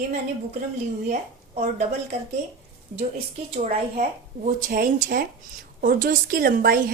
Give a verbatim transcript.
ये मैंने बुकरम ली हुई है और डबल करके जो इसकी चौड़ाई है वो छह इंच है और जो इसकी लंबाई है